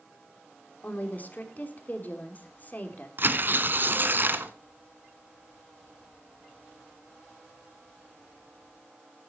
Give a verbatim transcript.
Only the strictest vigilance saved us.